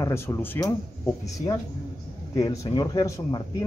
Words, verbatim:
resolución oficial que el señor Gerson Martínez